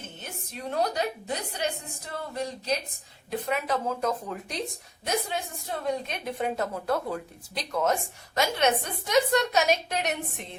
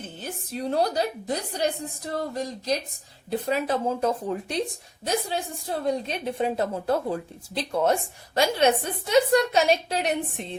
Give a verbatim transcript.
case, you know that this resistor will get different amount of voltage, this resistor will get different amount of voltage, because when resistors are connected in series,